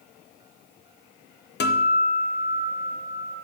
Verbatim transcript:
(no speech)